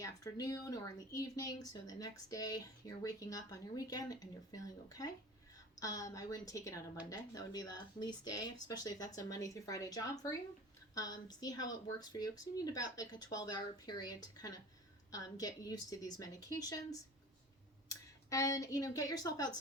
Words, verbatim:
afternoon or in the evening, so the next day you're waking up on your weekend and you're feeling okay. Um, I wouldn't take it on a Monday. That would be the least day, especially if that's a Monday through Friday job for you. Um, see how it works for you, because you need about like a twelve hour period to kind of um, get used to these medications. And, you know, get yourself outside.